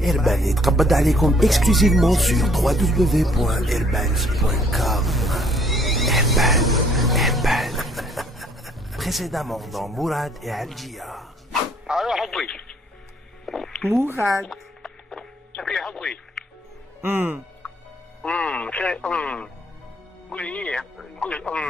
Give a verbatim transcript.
Airban يتقبض عليكم اكسكلوزيفمون سور دبليو دبليو دبليو بوان ايربانز بوان كوم. Airban, Airban. Précédemment dans Mourad et Algia. Allô حبي. Mourad. كيف حبي؟ امم امم امم قولي ايه قولي امم